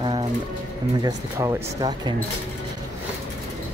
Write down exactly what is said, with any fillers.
Um, and I guess they call it stacking.